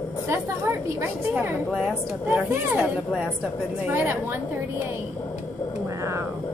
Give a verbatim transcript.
That's the heartbeat right She's there. She's having a blast up there. That's He's it. having a blast up in it's there. Right at one thirty-eight. Wow.